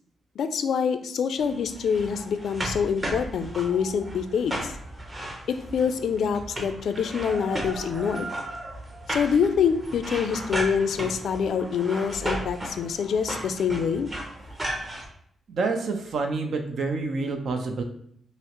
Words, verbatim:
That's why social history has become so important in recent decades. It fills in gaps that traditional narratives ignore. So, do you think future historians will study our emails and text messages the same way? That's a funny but very real possible